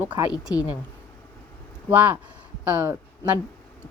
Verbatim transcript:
ลูกค้าอีกทีหนึ่งว่าเออมัน